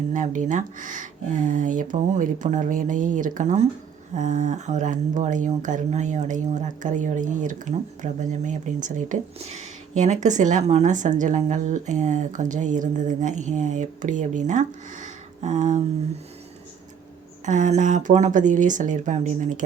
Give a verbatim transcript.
என்ன அப்படின்னா எப்பவும் விழிப்புணர்வோடையும் இருக்கணும், ஒரு அன்போடையும் கருணையோடையும் ஒரு அக்கறையோடையும் இருக்கணும் பிரபஞ்சமே அப்படின்னு சொல்லிட்டு எனக்கு சில மன சஞ்சலங்கள் கொஞ்சம் இருந்ததுங்க. எப்படி அப்படின்னா நான் போன பதிவுலேயே சொல்லியிருப்பேன் அப்படின்னு நினைக்கிறேன்.